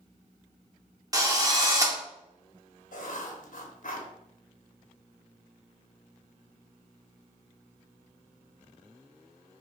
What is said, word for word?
(no speech)